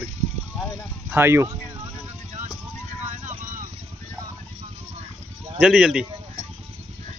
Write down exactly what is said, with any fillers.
हाँ यूँ जल्दी जल्दी।